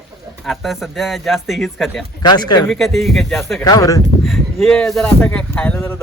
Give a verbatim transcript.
आता सध्या जास्त हीच खात्या. कमी खाते ही जास्त का बरं? हे जर आता काय खायला जर